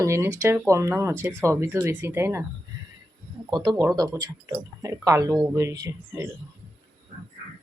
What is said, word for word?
জিনিসটার কম দাম আছে, সবই তো বেশি, তাই না? কত বড় দেখো ছাদটা, কালো বেরিয়েছে।